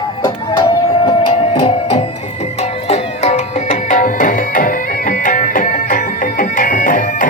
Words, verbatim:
(no speech)